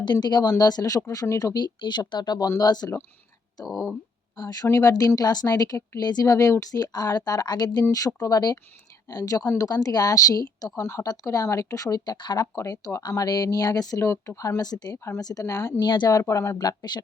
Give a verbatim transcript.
দিন থেকে বন্ধ আছিল, শুক্র শনি রবি এই সপ্তাহটা বন্ধ আছিল। তো শনিবার দিন ক্লাস নাই দেখে একটু লেজিভাবে উঠছি। আর তার আগের দিন শুক্রবারে যখন দোকান থেকে আসি তখন হঠাৎ করে আমার একটু শরীরটা খারাপ করে, তো আমারে নিয়ে গেছিলো একটু ফার্মাসিতে। ফার্মাসিতে নিয়ে যাওয়ার পর আমার ব্লাড প্রেশার